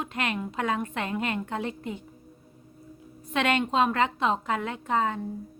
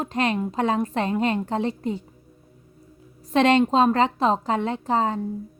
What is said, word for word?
แห่งพลังแสงแห่งกาแล็กติกแสดงความรักต่อกันและกัน